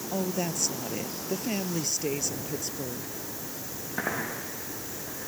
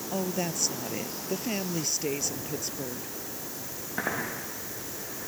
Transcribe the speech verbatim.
Oh, that's not it. The family stays in Pittsburgh.